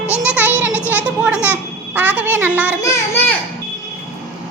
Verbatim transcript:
இந்த கை ரெண்டு சேர்த்து போடுங்க, பார்க்கவே நல்லா இருக்கும்.